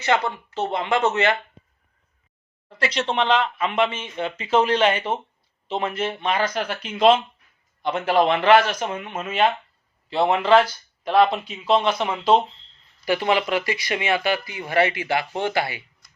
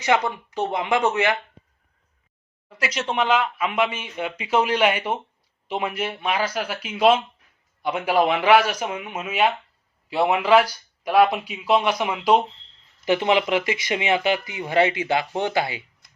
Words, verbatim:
आपण तो आंबा बघूया. प्रत्यक्ष तुम्हाला आंबा मी पिकवलेला आहे तो तो म्हणजे महाराष्ट्राचा किंगकॉंग. आपण त्याला वनराज असं म्हणूया किंवा वनराज, त्याला आपण किंगकॉंग असं म्हणतो. तर तुम्हाला प्रत्यक्ष मी आता ती व्हरायटी दाखवत आहे.